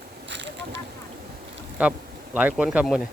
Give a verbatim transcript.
ครับหลายคนครับมื้อนี้